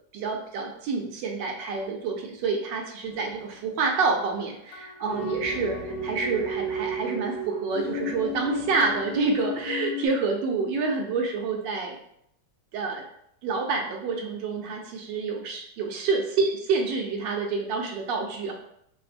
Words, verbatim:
比较比较近现代拍的作品，所以它其实在这个服化道方面，呃，也是还是还还还是蛮符合，就是说当下的这个贴合度。因为很多时候在，呃，老版的过程中，它其实有设有设限限制于它的这个当时的道具啊。